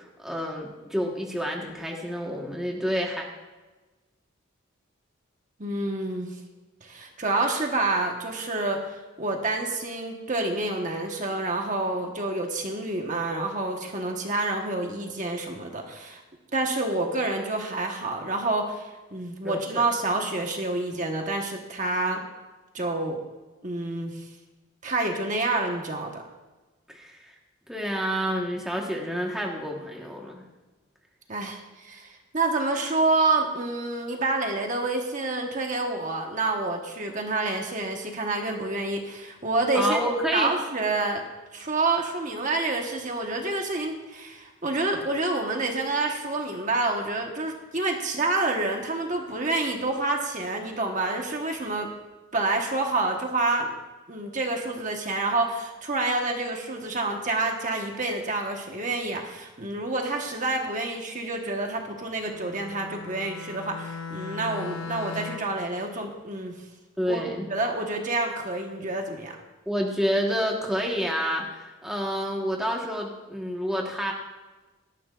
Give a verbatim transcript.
嗯，就一起玩挺开心的。我们那队还嗯，主要是吧，就是我担心队里面有男生，然后就有情侣嘛，然后可能其他人会有意见什么的。但是我个人就还好。然后，嗯，我知道小雪是有意见的，但是她就，嗯，她也就那样了，你知道的。对啊，我觉得小雪真的太不够朋友了。哎，那怎么说？嗯，你把磊磊的微信推给我，那我去跟他联系联系，看他愿不愿意。我得先好，我可以，跟小雪说说明白这个事情。我觉得这个事情，我觉得，我觉得我们得先跟他说明白了。我觉得就是因为其他的人他们都不愿意多花钱，你懂吧？就是为什么本来说好了就花嗯这个数字的钱，然后突然要在这个数字上加加一倍的价格，谁愿意啊？嗯，如果他实在不愿意去，就觉得他不住那个酒店，他就不愿意去的话，嗯，那我那我再去找蕾蕾，我总嗯，我觉对，得我觉得这样可以，你觉得怎么样？我觉得可以啊。嗯、我到时候，嗯，如果他